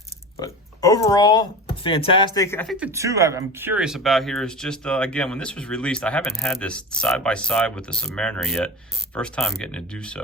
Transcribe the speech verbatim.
But overall, fantastic. I think the two I'm curious about here is just, uh, again, when this was released, I haven't had this side by side with the Submariner yet. First time getting to do so.